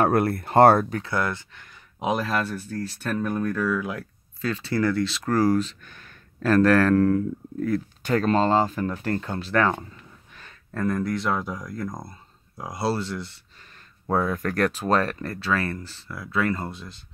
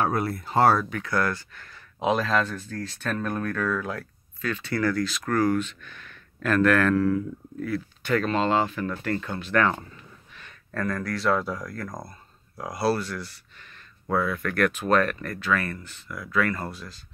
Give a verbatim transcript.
not really hard because all it has is these ten millimeter, like fifteen of these screws, and then you take them all off and the thing comes down. And then these are the, you know, the hoses where if it gets wet, it drains, uh, drain hoses.